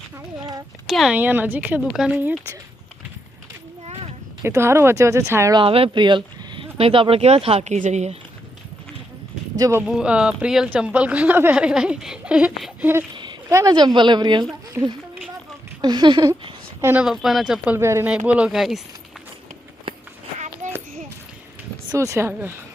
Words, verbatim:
ક્યાં અહીંયા નજીક છે દુકાન? અહીંયા જ છે. એ તો સારું વચ્ચે વચ્ચે છાંયડો આવે પ્રિયલ, નહીં તો આપણે કેવા થાકી જઈએ. જો બબુ પ્રિયલ ચંપલ કોના પહેરી નહીં, કોના ચંપલ હે પ્રિયલ? એના પપ્પાના ચપ્પલ પહેરી નહીં. બોલો ગાઈસ શું છે આગળ?